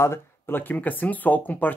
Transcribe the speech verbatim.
pela química sensual compartilhada.